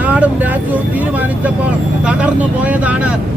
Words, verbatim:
നാടും രാജ്യവും തീരുമാനിച്ചപ്പോൾ തകർന്നു പോയതാണ്